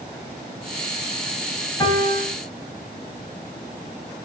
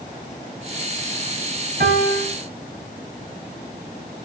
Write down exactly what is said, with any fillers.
(no speech)